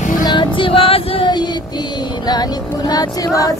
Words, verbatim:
कुणाची वाज येतील आणि कुणाची वाज